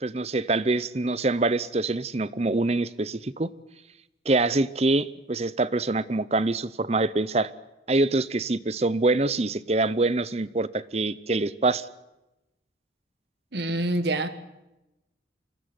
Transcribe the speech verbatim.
pues no sé, tal vez no sean varias situaciones, sino como una en específico, que hace que pues esta persona como cambie su forma de pensar. Hay otros que sí, pues son buenos y se quedan buenos, no importa qué, qué les pasa. Mm, ya.